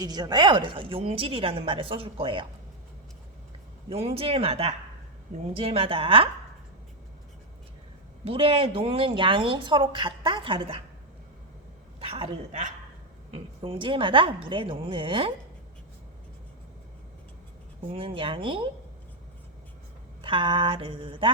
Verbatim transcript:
질이잖아요. 그래서 용질이라는 말을 써줄 거예요. 용질마다 용질마다 물에 녹는 양이 서로 같다 다르다. 다르다. 음, 용질마다 물에 녹는 녹는 양이 다르다.